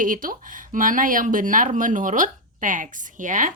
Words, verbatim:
itu mana yang benar menurut teks ya.